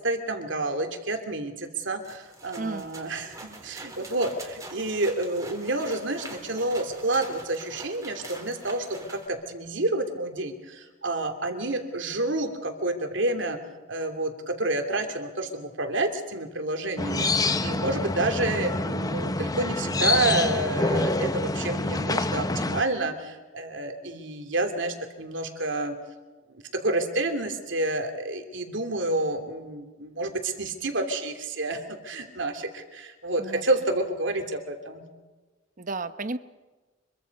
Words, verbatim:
ставить там галочки, отметиться. М. А, Вот. И э, у меня уже, знаешь, начало складываться ощущение, что вместо того, чтобы как-то оптимизировать мой день, а, они жрут какое-то время, э, вот, которое я трачу на то, чтобы управлять этими приложениями. И, может быть, даже м, далеко не всегда э, это вообще мне нужно оптимально. Э, И я, знаешь, так немножко в такой растерянности э, и думаю, м, может быть, снести вообще их все нафиг. Вот, Да. хотела с тобой поговорить об этом. Да, понимаю.